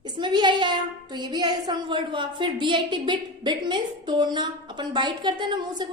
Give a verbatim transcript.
इसमें भी आई आया तो ये भी आई साउंड वर्ड हुआ। फिर B I T bit, bit means तोड़ना, अपन बाइट करते हैं ना मुंह से